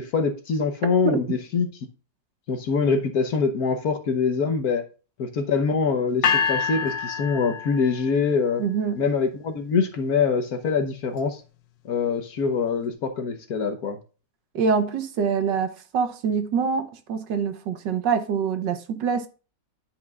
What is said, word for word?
fois, des petits-enfants ou des filles qui, qui ont souvent une réputation d'être moins forts que des hommes, ben, peuvent totalement euh, les surpasser parce qu'ils sont euh, plus légers, euh, mm-hmm. même avec moins de muscles, mais euh, ça fait la différence euh, sur euh, le sport comme l'escalade, quoi. Et en plus, c'est la force uniquement, je pense qu'elle ne fonctionne pas. Il faut de la souplesse